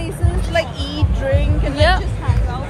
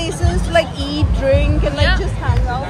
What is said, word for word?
Places to like eat, drink, and yep. like just hang out.